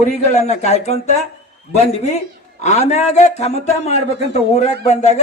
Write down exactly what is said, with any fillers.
ಕುರಿಗಳನ್ನ ಕಾಯ್ಕೊಂತ ಬಂದ್ವಿ. ಆಮ್ಯಾಗ ಕಮತ ಮಾಡ್ಬೇಕಂತ ಊರಾಗ ಬಂದಾಗ